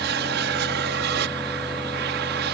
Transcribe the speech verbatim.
(no speech)